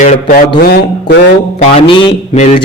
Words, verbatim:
पेड़ पौधों को पानी मिल